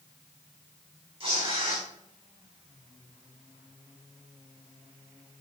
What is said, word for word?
(no speech)